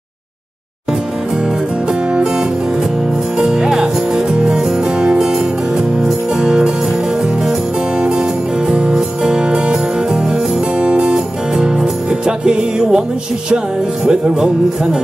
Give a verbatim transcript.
Kentucky woman, she shines with her own kind of